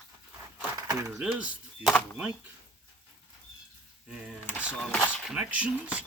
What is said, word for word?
There it is, the link. And solid connections.